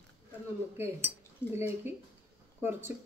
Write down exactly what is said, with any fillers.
അപ്പം നമുക്ക് ഇതിലേക്ക് കുറച്ച്